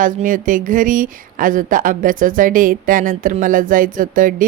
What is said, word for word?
आज मी होते घरी, आज होता अभ्यासाचा डे. त्यानंतर मला जायचं होतं डी